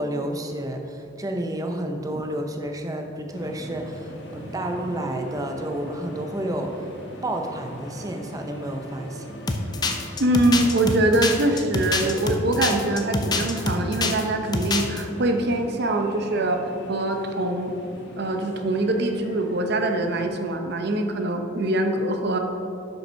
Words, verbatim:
留学，这里有很多留学生，就特别是大陆来的，就我们很多会有抱团的现象，你有没有发现？嗯，我觉得确实，我我感觉还挺正常的，因为大家肯定会偏向就是和同呃就是同一个地区或者国家的人来一起玩嘛，因为可能语言隔阂